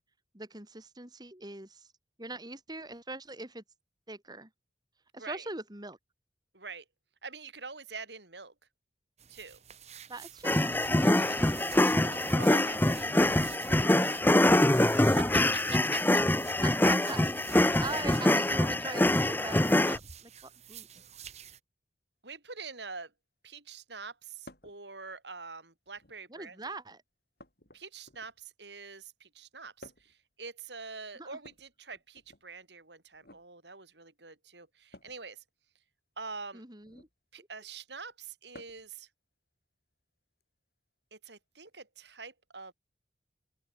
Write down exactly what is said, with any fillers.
the consistency is you're not used to, especially if it's thicker, Right. especially with milk. Right. I mean, you could always add in milk, too. That's true. We put in a peach schnapps or um, blackberry What is brandy. that? Peach schnapps is peach schnapps. It's a, or we did try peach brandy one time. Oh, that was really good too. Anyways, um, hmm p- uh, schnapps is, it's I think a type of